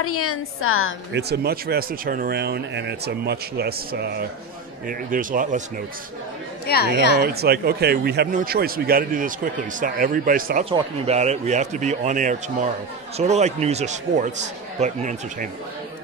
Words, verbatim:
Audience. Um... It's a much faster turnaround, and it's a much less. Uh, it, there's a lot less notes. Yeah, you know, yeah. It's like, okay, we have no choice. We got to do this quickly. Stop, everybody, stop talking about it. We have to be on air tomorrow. Sort of like news or sports, but in entertainment.